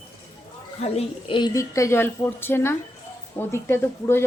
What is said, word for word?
খালি এই দিকটা জল পড়ছে না, ওদিকটা তো পুরো